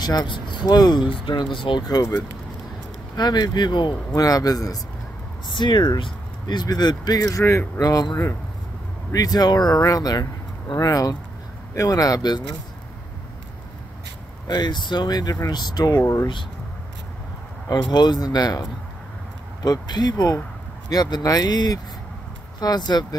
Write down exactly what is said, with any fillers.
Shops closed during this whole COVID. How many people went out of business? Sears used to be the biggest re um, retailer around there. Around. It went out of business. Hey, so many different stores are closing down. But people got the naive concept that